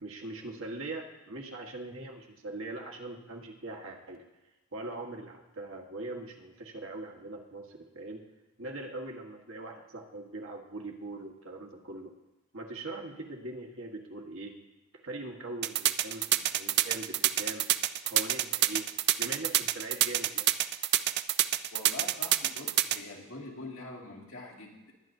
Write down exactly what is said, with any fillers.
مش مش مسليه، مش عشان هي مش مسليه، لا عشان انا ما بفهمش فيها حاجه ولا عمري لعبتها، وهي مش منتشره قوي عندنا في مصر، فاهم؟ نادر قوي لما تلاقي واحد صاحبك بيلعب فولي بول والكلام ده كله. ما تشرح لي كده الدنيا فيها بتقول ايه؟ فريق مكون من كام من كام باتجاه، قوانين ايه؟ بما انك كنت لعيب جامد يعني. والله يا صاحبي بص، هي الفولي بول لعبة ممتعة جدا